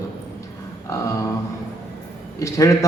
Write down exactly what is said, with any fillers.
ಇಷ್ಟು ಹೇಳ್ತಾ